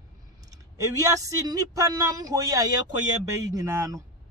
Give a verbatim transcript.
Ewiase nipa nam ho ye ayekoye bayi nyina no